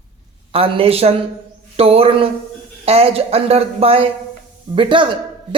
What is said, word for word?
A nation torn as under by bitter